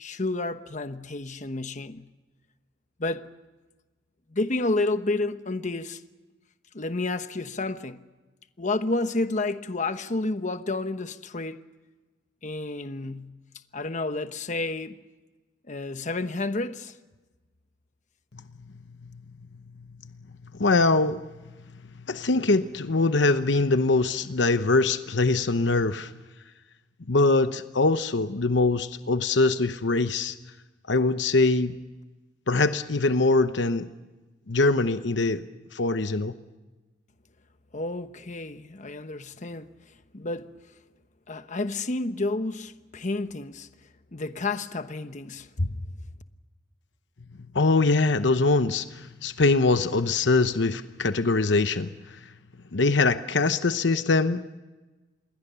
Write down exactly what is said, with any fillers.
sugar plantation machine. But dipping a little bit in, on this, let me ask you something. What was it like to actually walk down in the street in, I don't know, let's say uh, seven hundreds? Well, I think it would have been the most diverse place on earth, but also the most obsessed with race. I would say perhaps even more than Germany in the forties, you know. Okay, I understand. But uh, I've seen those paintings, the casta paintings. Oh, yeah, those ones. Spain was obsessed with categorization. They had a caste system,